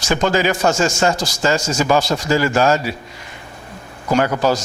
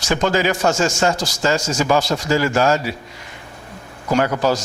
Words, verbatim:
Você poderia fazer certos testes de baixa fidelidade, como é que eu posso